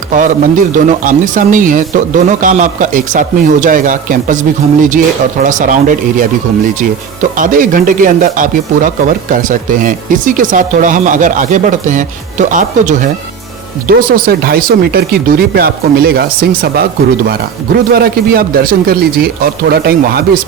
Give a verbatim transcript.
और मंदिर दोनों आमने सामने ही है, तो दोनों काम आपका एक साथ में ही हो जाएगा। कैंपस भी घूम लीजिए और थोड़ा सराउंडेड एरिया भी घूम लीजिए, तो आधे एक घंटे के अंदर आप ये पूरा कवर कर सकते हैं। इसी के साथ थोड़ा हम अगर आगे बढ़ते हैं तो आपको जो है दो सौ से ढाई सौ मीटर की दूरी पे आपको मिलेगा सिंह सभा गुरुद्वारा। गुरुद्वारा के भी आप दर्शन कर लीजिए और थोड़ा टाइम वहाँ भी